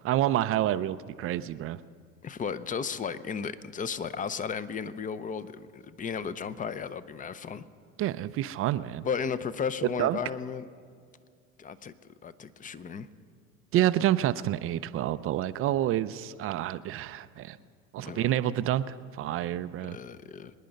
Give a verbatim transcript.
I want my highlight reel to be crazy, bro. But just like in the, just like outside and be in the real world, being able to jump high, yeah, that'll be mad fun. Yeah, it'd be fun, man. But in a professional environment, I take the, I take the shooting. Yeah, the jump shot's gonna age well, but like always, uh, man. Also, being able to dunk, fire, bro. Uh, yeah.